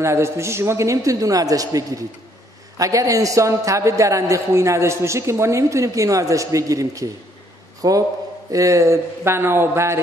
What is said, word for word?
نداشته باشه شما که نمیتونید اونو ازش بگیرید. اگر انسان طبع درنده خویی نداشته باشه که ما نمیتونیم که اینو ازش بگیریم که. خب بنابر